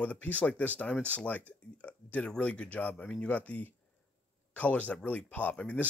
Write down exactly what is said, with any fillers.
With a piece like this, Diamond Select did a really good job. I mean, you got the colors that really pop. I mean, this